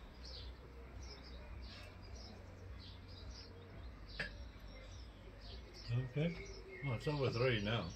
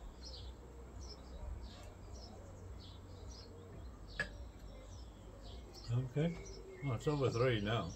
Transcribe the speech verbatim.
Okay. Well, it's over three now.